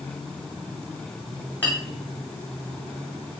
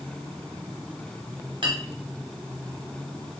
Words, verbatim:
(no speech)